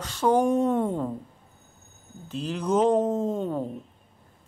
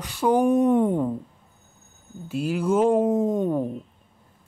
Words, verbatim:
সৌ দীর্ঘ উ